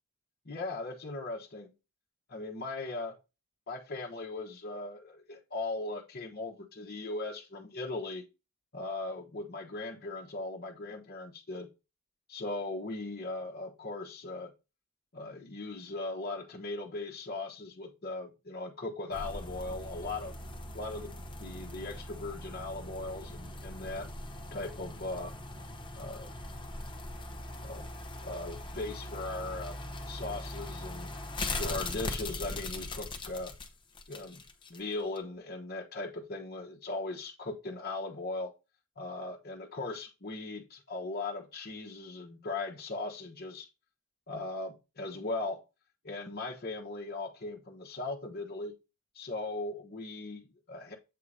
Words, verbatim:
Yeah, that's interesting. I mean, my uh, my family was uh, all uh, came over to the U S from Italy uh, with my grandparents. All of my grandparents did. So we, uh, of course, uh, uh, use uh, a lot of tomato-based sauces with uh, you know, and cook with olive oil. A lot of a lot of the the extra virgin olive oils and, and that type of uh, uh, uh, uh, base for our uh, sauces and for our dishes. I mean, we cook uh, um, veal and and that type of thing. It's always cooked in olive oil. Uh, and of course, we eat a lot of cheeses and dried sausages uh, as well. And my family all came from the south of Italy, so we uh,